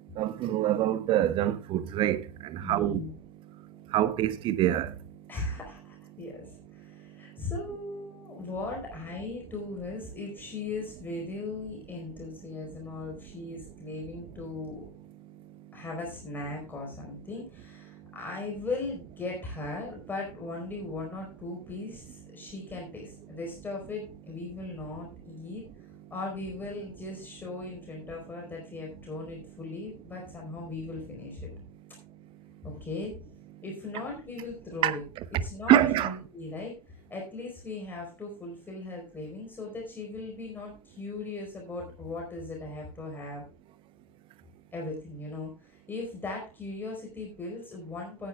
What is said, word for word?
come to know about the junk foods, right? And how how tasty they are. Yes. So what I do is if she is very enthusiastic or if she is craving to have a snack or something, I will get her, but only one or two piece she can taste. Rest of it we will not eat, or we will just show in front of her that we have thrown it fully, but somehow we will finish it. Okay. If not, we will throw it. It's not healthy, right? At least we have to fulfill her craving so that she will be not curious about what is it I have to have, everything, you know. If that curiosity builds, one